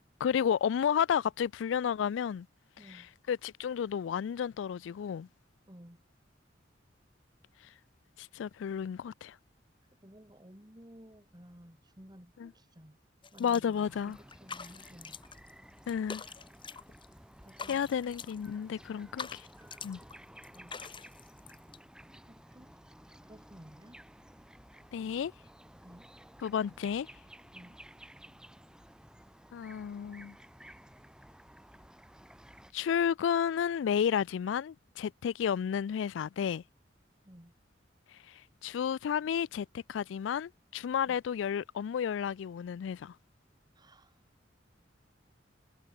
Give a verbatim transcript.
그리고 업무하다가 갑자기 불려나가면 응, 그 집중도도 완전 떨어지고 어. 진짜 별로인 것 같아요. 그러니까 뭔가 업무가 중간에 응. 끊기잖아. 맞아, 만약에 맞아. 계속적으로 하면. 응. 그래서, 해야 되는 게 있는데 그럼 끊기. 응. 음, 하여튼, 그렇구만요. 네. 응, 두 번째. 응. 음, 출근은 매일 하지만 재택이 없는 회사 대 응. 주 삼 일 재택하지만 응. 주말에도 열, 업무 연락이 오는 회사.